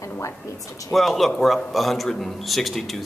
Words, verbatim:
and what needs to change? Well, look, we're up one hundred sixty-two